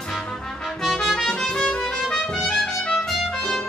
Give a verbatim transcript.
(no speech)